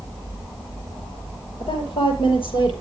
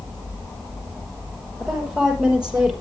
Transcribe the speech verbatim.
About five minutes later,